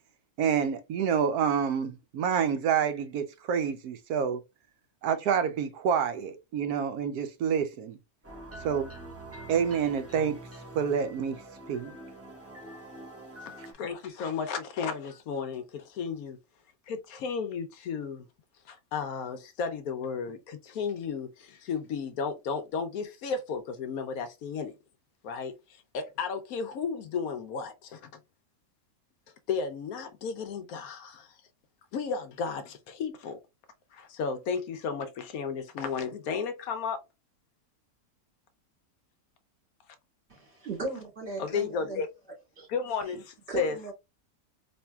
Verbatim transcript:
And, you know, um, my anxiety gets crazy, so I try to be quiet, you know, and just listen. So, amen, and thanks for letting me speak. Thank you so much for sharing this morning. Continue, continue to uh, study the word. Continue to be, don't, don't, don't get fearful, because remember, that's the enemy, right? I don't care who's doing what. They are not bigger than God. We are God's people. So thank you so much for sharing this morning. Did Dana come up? Good morning. Oh, there you go, Dana. Good morning, sis.